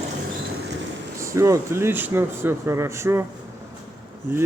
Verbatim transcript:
Все отлично, все хорошо.